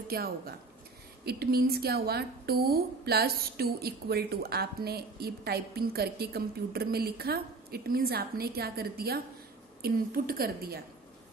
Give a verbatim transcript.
क्या होगा, it means क्या हुआ, two plus two equal to, आपने ये टाइपिंग करके कंप्यूटर में लिखा, इट मीन्स आपने क्या कर दिया, इनपुट कर दिया।